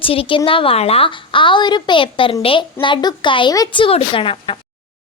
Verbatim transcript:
വെച്ചിരിക്കുന്ന വള ആ ഒരു പേപ്പറിൻ്റെ നടുക്കായി വെച്ച് കൊടുക്കണം.